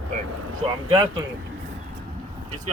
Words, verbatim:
Okay, so I'm guessing it's